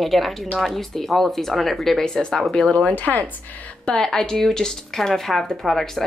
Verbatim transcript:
Again, I do not use the, all of these on an everyday basis. That would be a little intense, but I do just kind of have the products that I